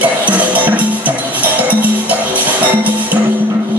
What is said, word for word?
(no speech)